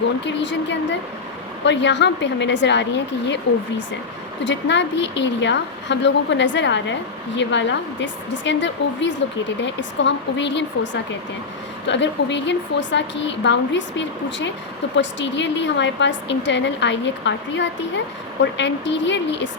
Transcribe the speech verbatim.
Zone के reason के अंदर, और यहाँ पे हमें नज़र आ रही हैं कि ये ओवरीज़ हैं। तो जितना भी एरिया हम लोगों को नज़र आ रहा है ये वाला दिस जिसके अंदर ओवरीज़ लोकेटेड है, इसको हम ओवेरियन फोसा कहते हैं। तो अगर ओवेरियन फोसा की बाउंड्रीज भी पूछें तो पोस्टीरियरली हमारे पास इंटरनल आइलियक आर्टरी आती है और एंटीरियरली इस